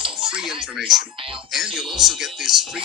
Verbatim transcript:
free information, and you'll also get this free